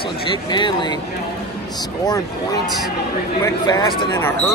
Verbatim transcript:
So Jake Manley scoring points quick, fast, and in a hurry.